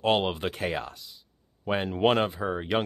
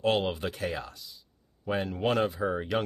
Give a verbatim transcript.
all of the chaos. When one of her young